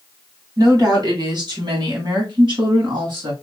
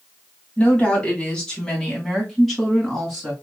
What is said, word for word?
No doubt it is to many American children also.